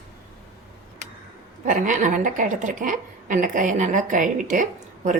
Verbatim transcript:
பாருங்கள், நான் வெண்டைக்காய் எடுத்திருக்கேன். வெண்டைக்காயை நல்லா கழுவிட்டு ஒரு